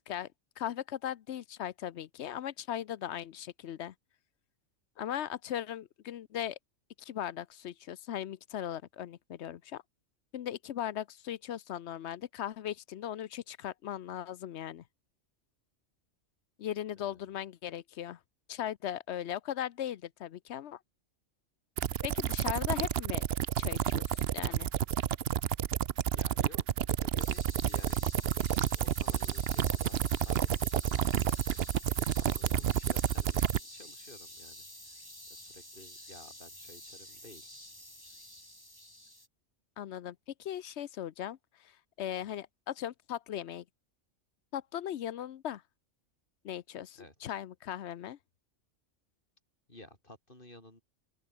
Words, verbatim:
Ya, kahve kadar değil çay tabii ki ama çayda da aynı şekilde. Ama atıyorum günde iki bardak su içiyorsun. Hani miktar olarak örnek veriyorum şu an. Günde iki bardak su içiyorsan normalde kahve içtiğinde onu üçe çıkartman lazım yani. Yerini Yani doldurman gerekiyor. Çay da öyle. O kadar değildir tabii ki ama. Peki dışarıda hep mi çay içiyorsun yani? ya yok öyle değil de yani ortamımızdaki insanlar kahveye uygun fiyat vermeye çalışıyorum yani. Ya sürekli ya ben çay içerim değil. Anladım. Peki şey soracağım. Ee, hani atıyorum tatlı yemeye gittin. Tatlının yanında ne içiyorsun? Evet. Çay mı kahve mi? Ya tatlının yanında